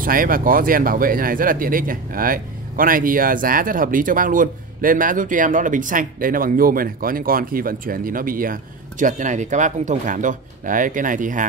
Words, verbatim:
xoáy và có gen bảo vệ như này rất là tiện ích này. Đấy. Con này thì uh, giá rất hợp lý cho bác luôn. Lên mã giúp cho em đó là bình xanh. Đây nó bằng nhôm này, này. Có những con khi vận chuyển thì nó bị uh, trượt như này thì các bác cũng thông cảm thôi. Đấy, cái này thì hàng